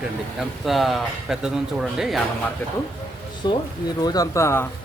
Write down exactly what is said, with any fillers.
అండి ఎంత పెద్దదని చూడండి యానం మార్కెట్. సో ఈ రోజు అంతా